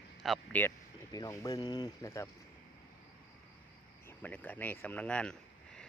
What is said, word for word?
อัปเดตให้พี่น้องเบิ่งนะครับบรรยากาศในสำนักงาน